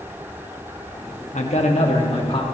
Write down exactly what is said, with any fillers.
I've got another in my pocket.